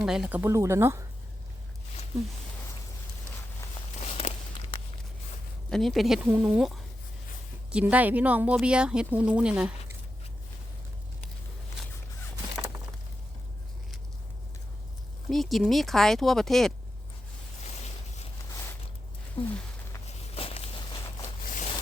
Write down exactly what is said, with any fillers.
ไหนล่ะก็บ่รู้แล้วเนาะอันนี้เป็นเห็ดหูหนูกินได้พี่น้องบ่เบี้ยเห็ดหูหนูเนี่ยนะมีกินมีขายทั่วประเทศ